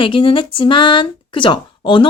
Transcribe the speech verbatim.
얘기는 했지만, 그죠? 언어